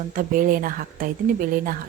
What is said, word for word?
ಅಂತ ಬೇಳೆನ ಹಾಕ್ತಾ ಇದ್ದೀನಿ. ಬೇಳೆನ